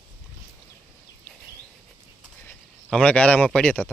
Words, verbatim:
હમણાં ગારામાં પડ્યા હતા.